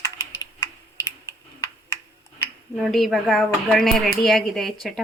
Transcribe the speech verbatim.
ನೋಡಿ ಇವಾಗ ಒಗ್ಗರಣೆ ರೆಡಿ ಆಗಿದೆ. ಚಟ